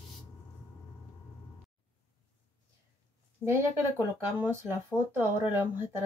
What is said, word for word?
Bien, ya que le colocamos la foto, ahora le vamos a estar